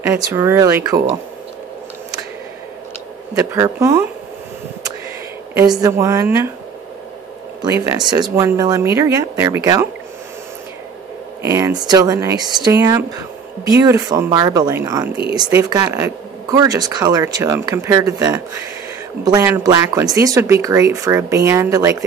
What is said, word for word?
It's really cool. The purple is the one, I believe that says one millimeter. Yep, there we go. And still the nice stamp. Beautiful marbling on these. They've got a gorgeous color to them compared to the bland black ones. These would be great for a band like